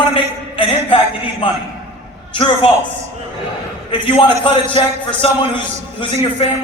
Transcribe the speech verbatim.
want to make an impact, you need money. True or false? If you want to cut a check for someone who's who's in your family